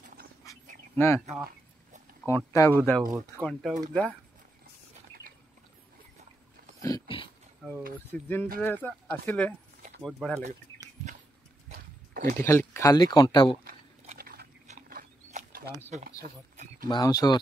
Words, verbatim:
ना हाँ कंटा बुदा बहुत कंटा बुदा और सीजन रे तो आसिले बहुत बढ़िया लगे ये खाली खाली कंटा बाउंस बाउंस